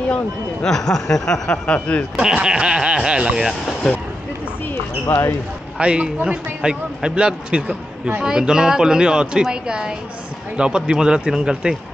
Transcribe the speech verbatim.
Young here. Lang yan. Good to see you. Bye bye. Hi, ano? Hi, hi vlog. Hi, ganda naman pala niya, ate. Oh my guys. Dapat di mo dala tinanggal, te.